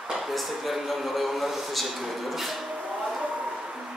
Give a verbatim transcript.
Desteklerinden dolayı onlara da teşekkür ediyoruz.